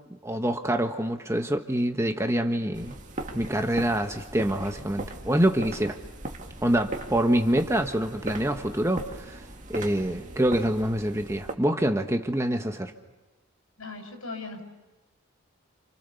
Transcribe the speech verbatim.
o dos cargos con mucho de eso y dedicaría mi, mi carrera a sistemas, básicamente. O es lo que quisiera. Onda, por mis metas o lo que planeo a futuro, eh, creo que es lo que más me serviría. ¿Vos qué onda? ¿Qué, qué planeas hacer? Ay, yo todavía no